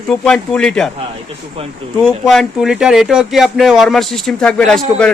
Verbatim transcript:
Two point two litre, হ্যাঁ এটা two point two litre. এটাও কি আপনার ওয়ার্মার সিস্টেম থাকবে রাইস কুকার?